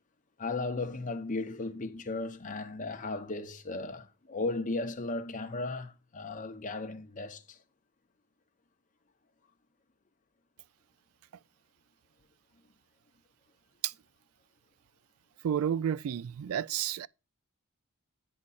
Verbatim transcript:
I love looking at beautiful pictures and uh, have this uh, old D S L R camera uh, gathering dust. Photography. That's